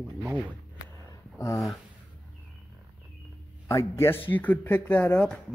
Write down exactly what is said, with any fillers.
Holy moly. Uh, I guess you could pick that up.